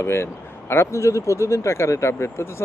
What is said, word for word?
আর আপনি যদি প্রতিদিন টাকা রেট আপডেট পেতে চান